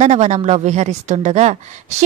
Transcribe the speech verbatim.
నందనవనంలో విహరిస్తుండగా